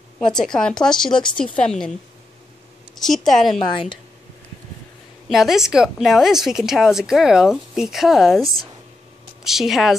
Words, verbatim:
what's it called? And plus, she looks too feminine. Keep that in mind. Now this girl, now this we can tell is a girl because she has